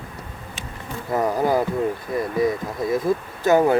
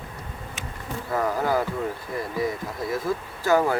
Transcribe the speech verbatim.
자, 하나, 둘, 셋, 넷, 다섯, 여섯 장을